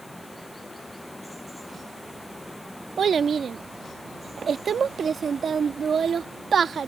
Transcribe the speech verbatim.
Hola, miren. Estamos presentando a los pájaros.